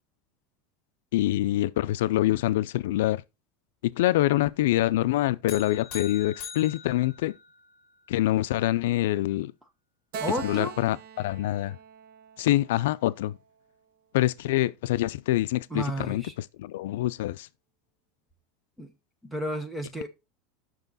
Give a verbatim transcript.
y el profesor lo vio usando el celular. Y claro, era una actividad normal, pero él había pedido explícitamente que no usaran el, el celular ¿Otro? para, para nada. Sí, ajá, otro. Pero es que, o sea, ya si te dicen Ay, explícitamente, pues tú no lo usas. pero es, es que